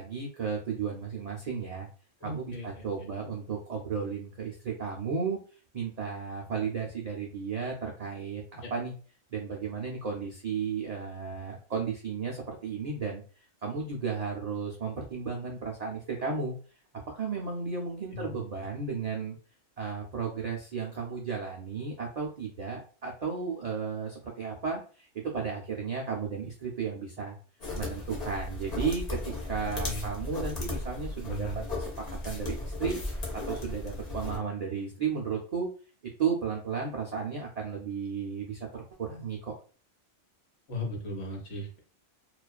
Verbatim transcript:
lagi ke tujuan masing-masing ya. Kamu Oke bisa oke. coba untuk obrolin ke istri kamu, minta validasi dari dia terkait Ya, apa nih dan bagaimana nih kondisi, eee, kondisinya seperti ini dan kamu juga harus mempertimbangkan perasaan istri kamu. Apakah memang dia mungkin oke. terbeban dengan, eee, progres yang kamu jalani atau tidak? Atau, eee, seperti apa? Itu pada akhirnya kamu dan istri tuh yang bisa menentukan. Jadi ketika kamu nanti misalnya sudah dapat kesepakatan dari istri atau sudah dapat pemahaman dari istri, menurutku itu pelan-pelan perasaannya akan lebih bisa terkurangi kok. Wah, betul banget sih.